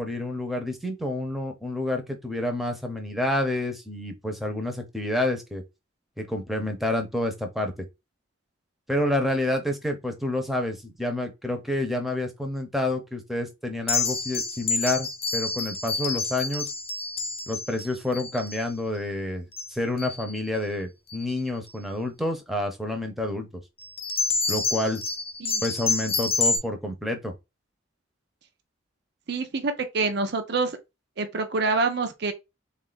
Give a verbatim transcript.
ir a un lugar distinto, un, un lugar que tuviera más amenidades y pues algunas actividades que, que complementaran toda esta parte. Pero la realidad es que pues tú lo sabes, ya me, creo que ya me habías comentado que ustedes tenían algo similar, pero con el paso de los años los precios fueron cambiando de ser una familia de niños con adultos a solamente adultos, lo cual pues aumentó todo por completo. Sí, fíjate que nosotros eh, procurábamos que